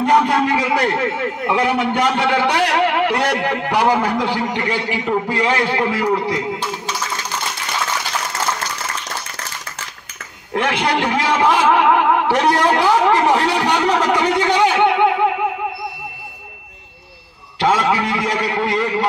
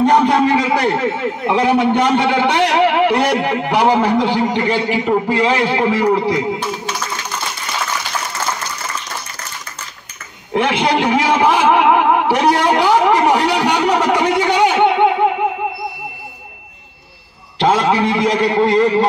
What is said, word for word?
अंजाम से हम नहीं डरते। अगर हम अंजाम से डरते हैं तो ये बाबा महेंद्र सिंह टिकैत की टोपी है, इसको नहीं उड़ते। एक्शन जहानाबाद तेरी औकात की महिला साथ में बदतमीजी करे। चाणक्य नीति है कि कोई एक